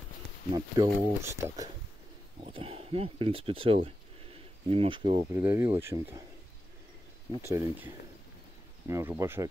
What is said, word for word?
наперсток. Вот он. Ну, в принципе, целый. Немножко его придавило чем-то. Ну, целенький. У меня уже большая